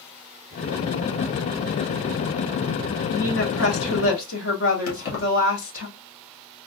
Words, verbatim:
Nina pressed her lips to her brother's for the last time.